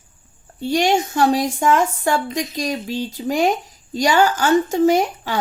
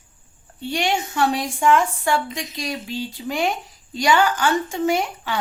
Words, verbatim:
ये हमेशा शब्द के बीच में या अंत में